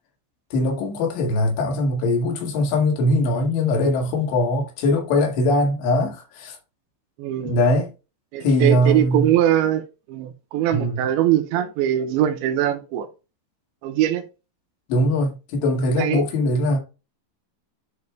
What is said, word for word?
thì nó cũng có thể là tạo ra một cái vũ trụ song song như Tuấn Huy nói, nhưng ở đây nó không có chế độ quay lại thời gian đó. Ừ. Đấy Thế, thì thế, thế thì um, cũng ờ, cũng là một cái góc nhìn khác về du hành thời gian của đạo diễn ấy. đúng rồi, thì Tường thấy là bộ Cái phim đấy là